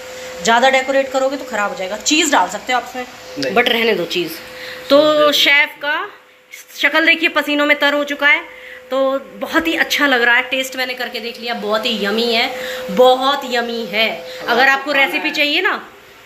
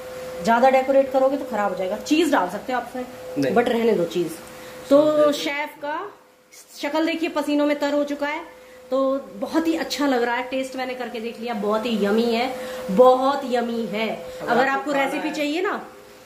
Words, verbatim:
ज़्यादा डेकोरेट करोगे तो ख़राब हो जाएगा। चीज़ डाल सकते हो आप उसमें, बट रहने दो चीज़। तो शेफ़ का शक्ल देखिए पसीनों में तर हो चुका है, तो बहुत ही अच्छा लग रहा है। टेस्ट मैंने करके देख लिया, बहुत ही यमी है, बहुत यमी है। अगर आपको रेसिपी चाहिए ना